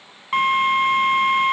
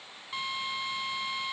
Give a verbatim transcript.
(no speech)